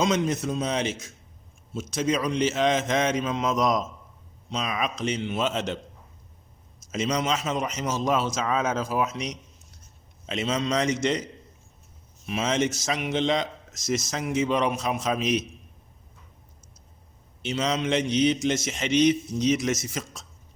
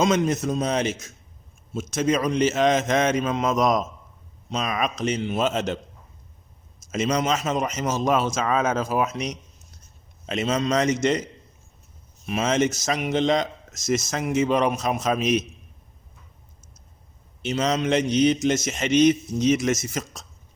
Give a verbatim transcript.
ومن مثل مالك متبع لآثار من مضى مع عقل وأدب. الإمام أحمد رحمه الله تعالى dafa wax ni الإمام مالك de Malik sang la ci sangi borom xam-xam yi, imam la njiit la ci hadith, njiit la ci fiqh.